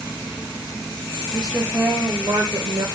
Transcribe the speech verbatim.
Just a town market milk